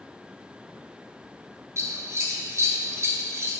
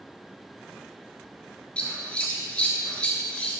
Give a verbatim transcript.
(no speech)